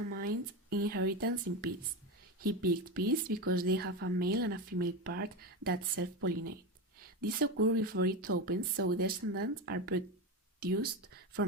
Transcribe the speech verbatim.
Means inheritance in bees. He picked bees because they have a male and a female part that self-pollinate. This occurs before it opens, so descendants are produced from